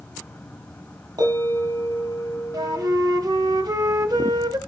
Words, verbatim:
(no speech)